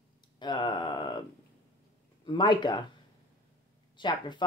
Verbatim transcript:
uh, Micah chapter five.